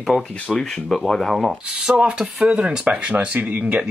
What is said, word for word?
bulky solution, but why the hell not? So after further inspection, I see that you can get